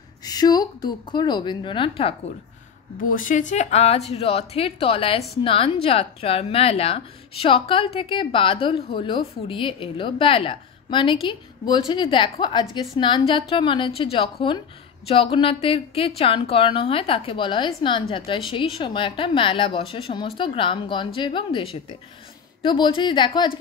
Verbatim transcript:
সুখ দুঃখ রবীন্দ্রনাথ ঠাকুর। বসেছে আজ রথের তলায় স্নান যাত্রার মেলা, সকাল থেকে বাদল হলো ফুরিয়ে এলো বেলা। মানে কি বলছে যে দেখো আজকে স্নান যাত্রা মানে হচ্ছে যখন জগন্নাথকে চান করানো হয় তাকে বলা হয় স্নান যাত্রা। সেই সময় একটা মেলা বসে সমস্ত গ্রামগঞ্জে এবং দেশেতে। তো বলছে যে দেখো আজকে